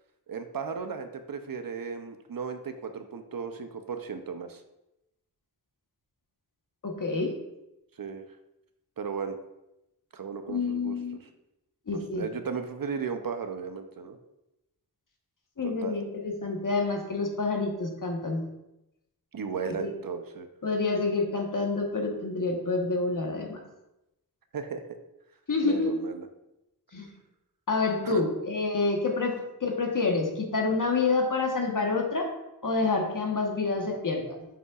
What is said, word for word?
En pájaro la gente prefiere mm, noventa y cuatro punto cinco por ciento más. Ok. Sí, pero bueno, cada uno con sus gustos. Mm, y No sé, yo sí, también preferiría un pájaro, obviamente, ¿no? sí, Total. sería interesante. Además que los pajaritos cantan. Y vuelan y Así todo, sí. podría seguir cantando, pero tendría el poder de volar además. Melo, melo. A ver tú, eh, ¿qué, pre- qué prefieres? ¿Quitar una vida para salvar otra o dejar que ambas vidas se pierdan?